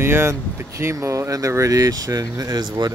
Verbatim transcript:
In the end, the chemo and the radiation is what